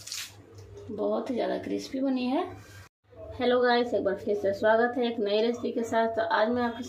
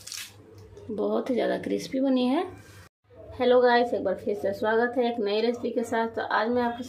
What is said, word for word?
बहुत ही ज़्यादा क्रिस्पी बनी है। हेलो गाइस, एक बार फिर से स्वागत है एक नई रेसिपी के साथ। तो आज मैं आपके